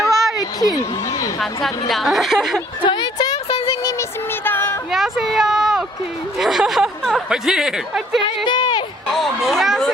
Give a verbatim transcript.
대화의 퀸. 감사합니다. 저희 체육 선생님이십니다. 안녕하세요. 오케이. 화이팅! 화이팅! 화이팅! 어, 뭐, 안녕하세요.